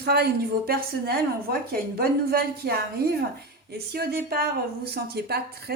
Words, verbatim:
Travail au niveau personnel, on voit qu'il y a une bonne nouvelle qui arrive. Et si au départ vous ne vous sentiez pas très